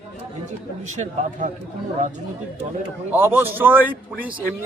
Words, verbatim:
এই যে পুলিশের বাধা কি কোনো রাজনৈতিক দলের হয়ে? অবশ্যই পুলিশ এমনি